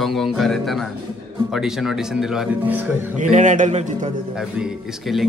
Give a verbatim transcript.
Song Wong का रहता ना, ऑडिशन ऑडिशन दिलवा देते इसको, इंडियन आइडल में जितवा देते अभी इसके लिए।